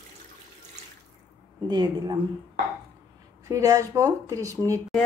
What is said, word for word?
দিয়ে দিলাম। ফিরে আসবো তিরিশ মিনিট।